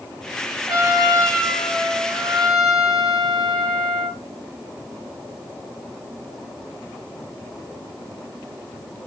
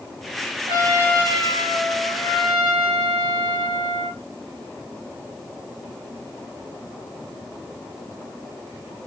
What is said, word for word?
(no speech)